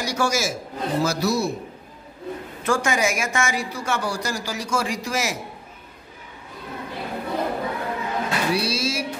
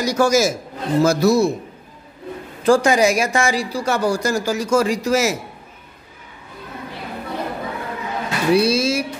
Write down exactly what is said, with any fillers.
लिखोगे मधु। चौथा रह गया था ऋतु का बहुवचन, तो लिखो ऋतुएं। ऋत